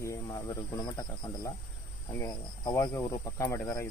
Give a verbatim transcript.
ಅದರ ಗುಣಮಟ್ಟ ಕಾಕೊಂಡಿಲ್ಲ. ಹಾಗೆ ಅವಾಗ ಅವರು ಪಕ್ಕಾ ಮಾಡಿದ್ದಾರೆ.